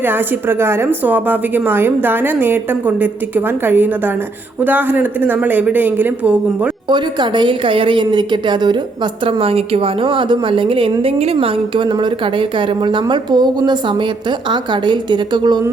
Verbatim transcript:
രാശിപ്രകാരം സ്വാഭാവികമായും ധന നേട്ടം കൊണ്ടെത്തിക്കുവാൻ കഴിയുന്നതാണ്. ഉദാഹരണത്തിന് നമ്മൾ എവിടെയെങ്കിലും പോകുമ്പോൾ ഒരു കടയിൽ കയറി എന്നിരിക്കട്ടെ, അതൊരു വസ്ത്രം വാങ്ങിക്കുവാനോ അതും അല്ലെങ്കിൽ എന്തെങ്കിലും വാങ്ങിക്കുവാൻ നമ്മളൊരു കടയിൽ കയറുമ്പോൾ നമ്മൾ പോകുന്ന സമയത്ത് ആ കടയിൽ തിരക്കുകളൊന്നും